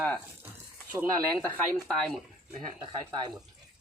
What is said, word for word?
ช่วงหน้าแล้งตะไคร้มันตายหมดนะฮะตะไคร้ตายหมด